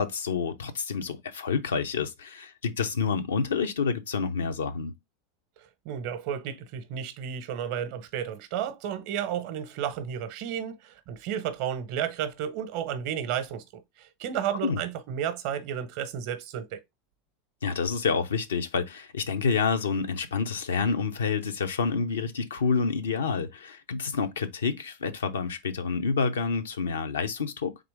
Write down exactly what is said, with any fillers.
so trotzdem so erfolgreich ist. Liegt das nur am Unterricht oder gibt's da noch mehr Sachen? Nun, der Erfolg liegt natürlich nicht, wie schon erwähnt, am späteren Start, sondern eher auch an den flachen Hierarchien, an viel Vertrauen in die Lehrkräfte und auch an wenig Leistungsdruck. Kinder haben dort Hm. einfach mehr Zeit, ihre Interessen selbst zu entdecken. Ja, das ist ja auch wichtig, weil ich denke ja, so 'n entspanntes Lernumfeld ist ja schon irgendwie richtig cool und ideal. Gibt es noch Kritik, etwa beim späteren Übergang zu mehr Leistungsdruck?